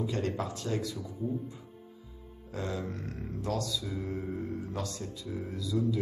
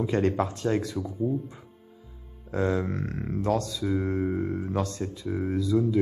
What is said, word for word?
Donc elle est partie avec ce groupe euh, dans, ce, dans cette zone de